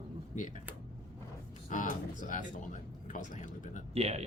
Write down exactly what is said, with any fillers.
Yeah. Um, so that's the one that caused the hand loop in it. Yeah, yeah.